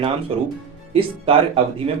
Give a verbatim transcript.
परिणाम स्वरूप इस कार्य अवधि में